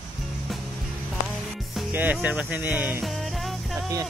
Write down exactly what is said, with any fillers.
Oke, serba sini. Kakinya